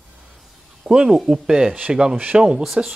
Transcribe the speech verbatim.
Quando o pé chegar no chão, você